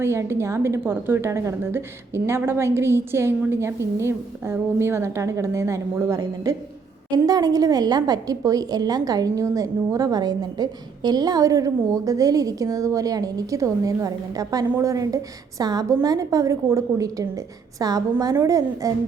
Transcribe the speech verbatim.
വയ്യാണ്ട് ഞാൻ പിന്നെ പുറത്തു പോയിട്ടാണ് കിടന്നത്. പിന്നെ അവിടെ ഭയങ്കര ഈച്ചയായതുകൊണ്ട് ഞാൻ പിന്നെയും റൂമിൽ വന്നിട്ടാണ് കിടന്നതെന്ന് അനുമോള് പറയുന്നുണ്ട്. എന്താണെങ്കിലും എല്ലാം പറ്റിപ്പോയി, എല്ലാം കഴിഞ്ഞു എന്ന് നൂറ പറയുന്നുണ്ട്. എല്ലാവരും ഒരു മൂകതയിലിരിക്കുന്നത് പോലെയാണ് എനിക്ക് തോന്നുന്നതെന്ന് പറയുന്നുണ്ട്. അപ്പോൾ അനുമോള് പറയുന്നുണ്ട് സാബുമാൻ ഇപ്പോൾ അവർ കൂടെ കൂടിയിട്ടുണ്ട്, സാബുമാനോട്